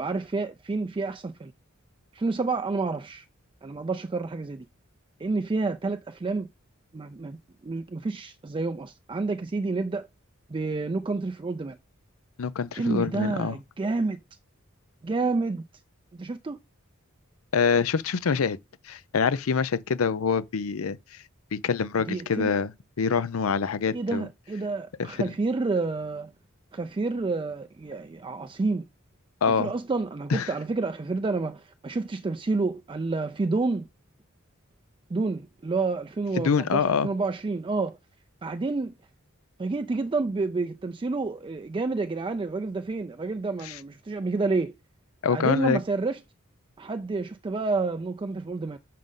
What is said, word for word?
عارف فيها فين فيها احسن فيلم ألفين وسبعة، انا ما اعرفش، انا ما اقدرش اكرر حاجه زي دي، لان فيها ثلاث افلام ما, ما, ما فيش زيهم اصلا. عندك يا سيدي نبدا بنو كانتري فور اولد مان. نو كانتري في الفيلم الاورد مان ده اه جامد جامد، انت شفته؟ آه، شفت شفت مشاهد، يعني عارف في مشهد كده وهو بي بيكلم راجل بيقتله، كده بيراهنوا على ايه حاجات و- ده ايه ده في ال... خفير آه، خفير آه، يا- عظيم. خفير اه اصلا انا كنت على فكره خفير ده انا ما, ما شفتش تمثيله الا في دون دون اللي هو في دون، اه ألفين وتسعتاشر اه ألفين وأربعة وعشرين. اه بعدين فاجئت جدا ب- بتمثيله جامد. يا جدعان الراجل ده فين؟ الراجل ده ما ما ما شفتوش قبل كده ليه؟ هو بعدين لما كمان سرشت حد شفت بقى نو كانتري في اولد مان.